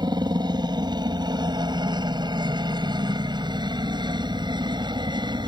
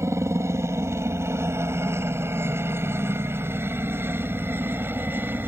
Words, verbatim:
(no speech)